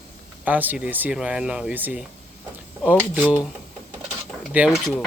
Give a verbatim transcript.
as you dey see right now, you see, although them to